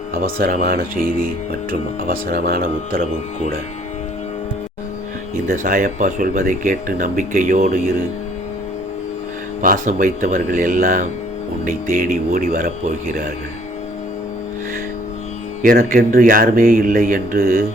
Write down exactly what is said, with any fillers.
அவசரமான செய்தி மற்றும் அவசரமான உத்தரவும் கூட. இந்த சாயப்பா சொல்வதை கேட்டு நம்பிக்கையோடு இரு. பாசம் வைத்தவர்கள் எல்லாம் உன்னை தேடி ஓடி வரப்போகிறார்கள். எனக்கென்று யாருமே இல்லை என்று